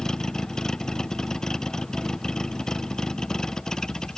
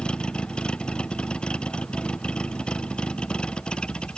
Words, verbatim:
(no speech)